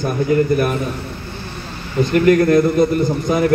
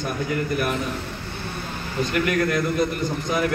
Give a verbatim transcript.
സാഹചര്യത്തിലാണ് മുസ്ലിം ലീഗ് നേതൃത്വത്തിൽ സംസ്ഥാന